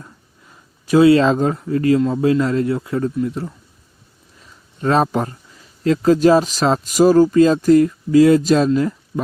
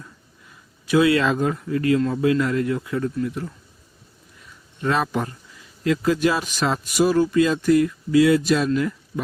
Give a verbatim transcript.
જોઈએ આગળ વિડીયોમાં બન્યા રહેજો ખેડૂત મિત્રો। રાપર एक हज़ार सात सौ रुपया थी बे हज़ार ने